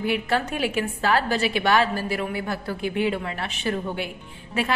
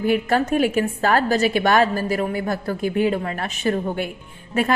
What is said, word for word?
भीड़ कम थी, लेकिन सात बजे के बाद मंदिरों में भक्तों की भीड़ उमड़ना शुरू हो गई।